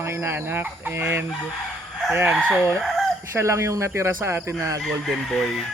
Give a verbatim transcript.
mga inaanak. And ayan, so siya lang yung natira sa atin na golden boy.